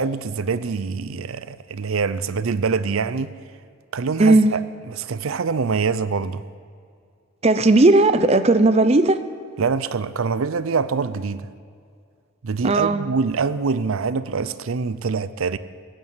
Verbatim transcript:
علبة الزبادي آه، اللي هي الزبادي البلدي يعني، كان لونها امم ازرق، بس كان في حاجة مميزة برضو. كانت كبيرة، ك- كرنفاليتا. لا لا، مش كرن- كرنفيلا دي يعتبر جديدة. ده دي اه. اول اول ما علب الايس كريم طلعت تقريبا.